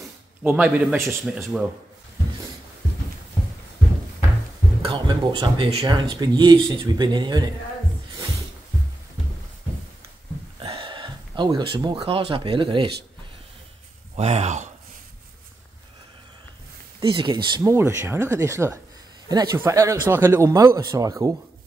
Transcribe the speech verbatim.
Or maybe the Messerschmitt as well. Can't remember what's up here, Sharon. It's been years since we've been in here, isn't it? Yes. Oh, we've got some more cars up here. Look at this. Wow. These are getting smaller, Sharon. Look at this, look. In actual fact, that looks like a little motorcycle.